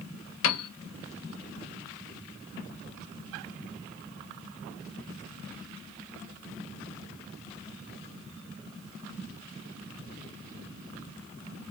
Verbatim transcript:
(no speech)